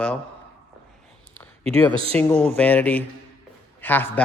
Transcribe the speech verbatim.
Well, you do have a single vanity half